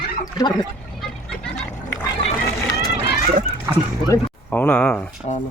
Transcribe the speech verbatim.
అవునా?